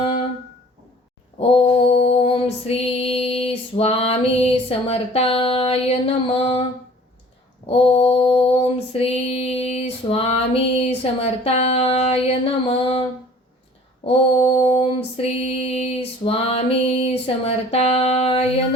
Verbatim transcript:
ओम श्री स्वामी समर्थाय नमः. ओम श्री स्वामी समर्थाय नमः. ओम श्री स्वामी समर्थाय